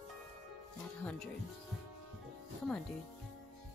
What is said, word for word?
That hundred. Come on, dude.